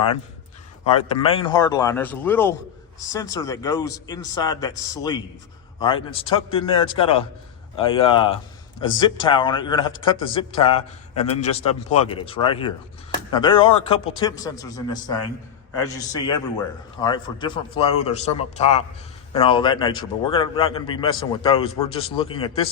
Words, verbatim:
All right, the main hard line, there's a little sensor that goes inside that sleeve. All right, and it's tucked in there. It's got a, a, uh, a zip tie on it. You're gonna have to cut the zip tie and then just unplug it. It's right here. Now, there are a couple temp sensors in this thing, as you see everywhere. All right, for different flow, there's some up top and all of that nature, but we're gonna, not gonna be messing with those. We're just looking at this